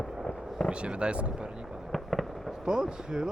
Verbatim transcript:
Mi się wydaje z Kopernika. Stąd?